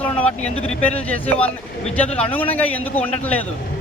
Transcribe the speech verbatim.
ఉన్న వాటిని ఎందుకు రిపేర్లు చేసి వాళ్ళని విద్యార్థులకు అనుగుణంగా ఎందుకు ఉండట్లేదు?